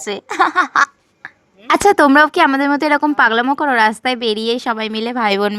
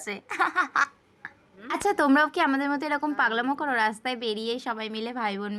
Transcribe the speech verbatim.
আচ্ছা তোমরাও কি আমাদের মতো এরকম পাগলামো করো রাস্তায় বেরিয়ে সবাই মিলে ভাই বোন